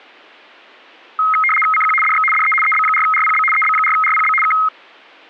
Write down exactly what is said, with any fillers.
(no speech)